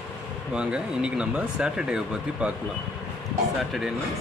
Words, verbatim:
வாங்க இன்னைக்கு நம்ம சாட்டர்டேவை பற்றி பார்க்கலாம். சாட்டர்டேன்னா